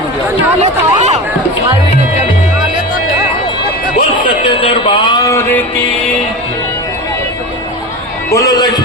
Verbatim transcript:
बोल सत्य दरबार की, बोलो लक्ष्मी।